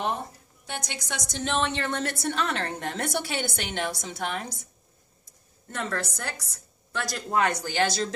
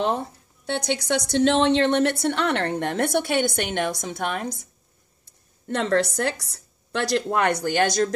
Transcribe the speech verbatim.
That takes us to knowing your limits and honoring them. It's okay to say no sometimes. Number six, budget wisely. As your